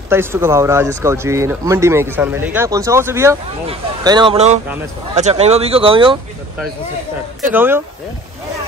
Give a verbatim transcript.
सत्ताईस सौ का भाव रहा जिसका उज्जैन मंडी में किसान में लेके कौन सा गाँव से भैया कहीं नाम अपना अच्छा कहीं भी को गाँव गाँव